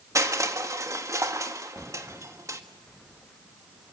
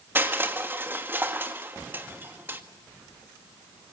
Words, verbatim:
(no speech)